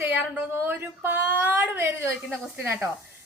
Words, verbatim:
ചെയ്യാറുണ്ടോ എന്ന് ഒരുപാട് പേര് ചോദിക്കുന്ന ക്വസ്റ്റ്യൻ ആട്ടോ.